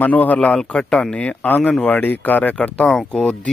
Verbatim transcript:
मनोहर लाल खट्टर ने आंगनवाड़ी कार्यकर्ताओं को दी